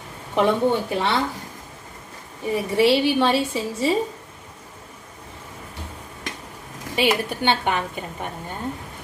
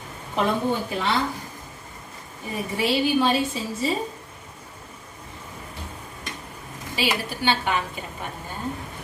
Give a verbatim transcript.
குழம்பும் வைக்கலாம். இது கிரேவி மாதிரி செஞ்சு எடுத்துட்டு நான் காமிக்கிறேன் பாருங்க.